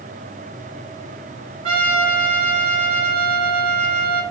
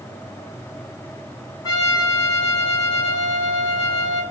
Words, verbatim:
(no speech)